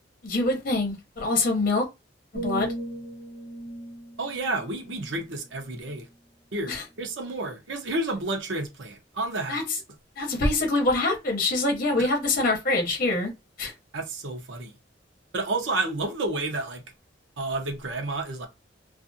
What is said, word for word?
You would think, but also milk, blood. Oh yeah, we we drink this every day. Here, here's some more. Here's here's a blood transplant on that. That's that's basically what happened. She's like, yeah, we have this in our fridge here. That's so funny. But also, I love the way that like, uh, the grandma is like,